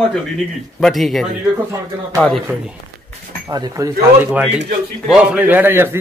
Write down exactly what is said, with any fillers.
जल्दी नहीं की बस ठीक है जी। देखो आ देखो जी, आ देखो जी, सारी क्वालिटी बहुत सोहनी वेड़ है जर्सी।